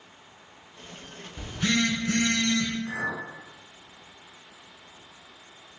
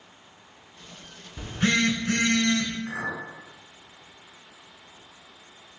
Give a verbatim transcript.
(no speech)